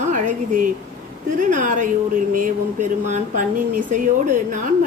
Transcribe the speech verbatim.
அழகிதே. திருநாரையூரில் மேவும் பெருமான் பண்ணின் இசையோடு நான்